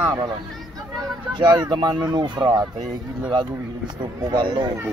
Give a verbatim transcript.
Ah, già io ti mando un frate, chi le cadu questo po' palloso.